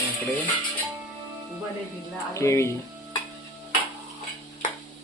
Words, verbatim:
इकडे केळी